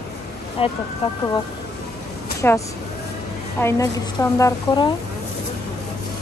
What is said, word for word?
этот, как его, сейчас, Айна Дильштандар Кора.